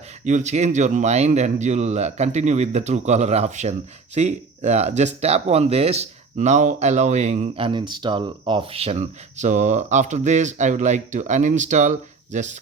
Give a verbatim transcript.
you will change your mind and you will uh, continue with the Truecaller option. See, uh, just tap on this, now allowing uninstall option. So after this, I would like to uninstall. Just